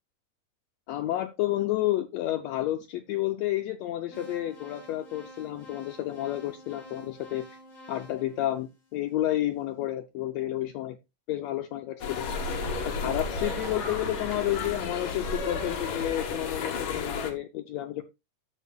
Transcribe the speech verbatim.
আমার তো বন্ধু আহ, ভালো স্মৃতি বলতে এই যে তোমাদের সাথে ঘোরাফেরা করছিলাম, তোমাদের সাথে মজা করছিলাম, তোমাদের সাথে আড্ডা দিতাম, এইগুলাই মনে পড়ে আর কি। বলতে গেলে ওই সময় বেশ ভালো সময় কাটছিল। আর খারাপ স্মৃতি বলতে গেলে তোমার ওই যে আমার হচ্ছে ফুটবল খেলতে গিয়ে কোনো মনে হচ্ছে কোনো মাঠে, ওই যে আমি যখন